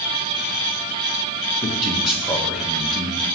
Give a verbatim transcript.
The Duke's property, indeed.